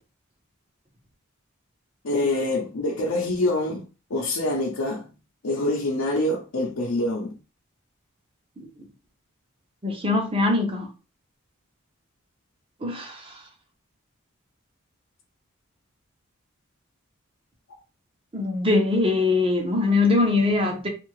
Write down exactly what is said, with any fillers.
Eh, ¿de qué región oceánica es originario el pez león? Región oceánica. Uf, de... Madre mía, no tengo ni idea. De